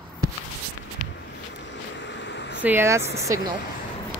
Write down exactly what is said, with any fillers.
So yeah, that's the signal.